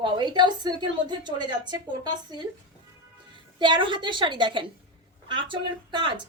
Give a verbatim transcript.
Wow, এইটাও সিল্কের মধ্যে চলে যাচ্ছে, কোটা সিল্ক। তেরো হাতের শাড়ি দেখেন, আঁচলের কাজ